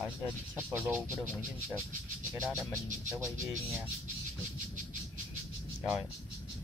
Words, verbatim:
ở trên shop Pro của đường Nguyễn Văn Trực. Cái đó là mình sẽ quay riêng nha. Rồi